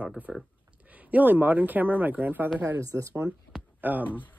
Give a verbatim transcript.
photographer. The only modern camera my grandfather had is this one. Um,